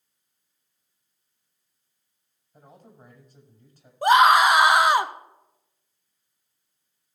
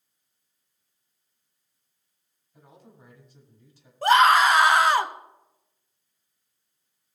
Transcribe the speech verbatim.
And all the writings of the New Testament.